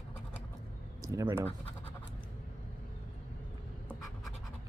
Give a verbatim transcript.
You never know.